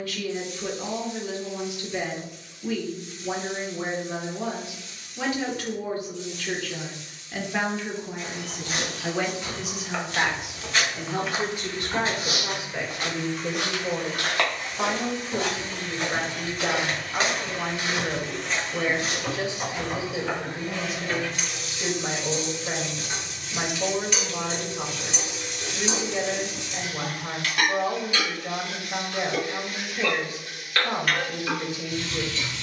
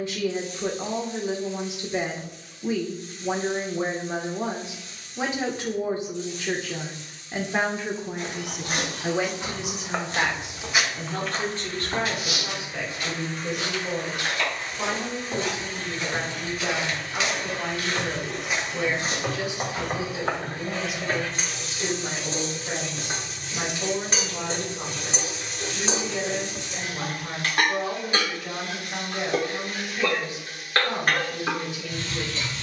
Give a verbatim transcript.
When she had put all her little ones to bed, we, wondering where the mother was, went out towards the little churchyard, and found her quietly sitting. I went to Missus Halifax, and helped her to describe the prospect beneath her before it, finally closing with rapidly going up the winding road, where, just as if it had been yesterday, stood my old friends, my Ford and Barbie Coppers, three together and one apart. For all winter John had found out how many pairs come with the retained wish.